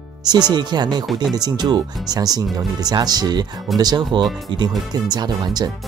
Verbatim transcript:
谢谢 IKEA 内湖店的进驻，相信有你的加持，我们的生活一定会更加的完整。